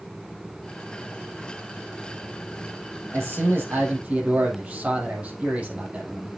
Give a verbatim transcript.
As soon as Ivan Feodorovich saw that I was furious about that room,